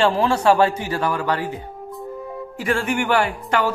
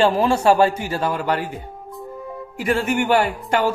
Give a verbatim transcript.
এমন সাবাই তুই এটা আমার বাড়ি দে এটা দিবি ভাই তাও